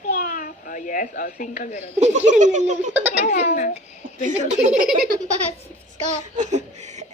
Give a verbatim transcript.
Yeah. Oh, yes. Oh, sing ka gano'n. Hello. Sing na. Twinkle, twinkle. Go.